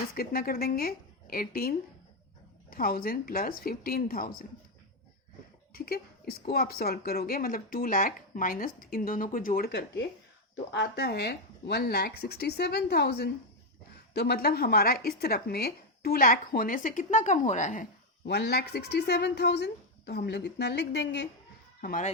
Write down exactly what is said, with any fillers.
Minus कितना कर देंगे, eighteen thousand plus fifteen thousand, ठीक है। इसको आप सॉल्व करोगे, मतलब टू लाख माइनस इन दोनों को जोड़ करके तो आता है one lakh sixty seven thousand. तो मतलब हमारा इस तरफ में टू लाख होने से कितना कम हो रहा है, one lakh sixty seven thousand. तो हम लोग इतना लिख देंगे, हमारा